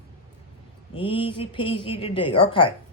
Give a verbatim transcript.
Easy peasy to do. Okay.